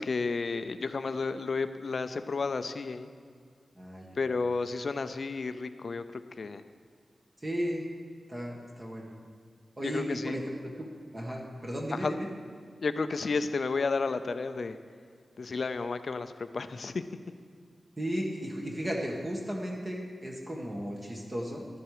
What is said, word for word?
que yo jamás lo, lo he- las he probado así, ¿eh? Pero sí suena así rico, yo creo que, Sí, está, está bueno. yo Oye, creo que y por sí. ejemplo, tú, ajá, perdón, dime, Ajá, dime. yo creo que sí, este, me voy a dar a la tarea de decirle a mi mamá que me las prepare así. Sí, y, y fíjate, justamente es como chistoso